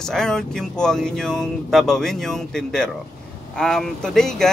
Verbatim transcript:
Arnold Kim po ang inyong Dabawin yung tindero. Um, today guys,